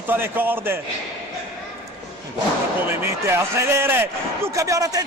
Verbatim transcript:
alle corde, guarda come mette a sedere Luca Biora.